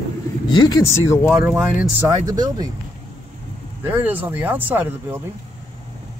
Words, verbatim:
You can see the water line inside the building. There it is on the outside of the building.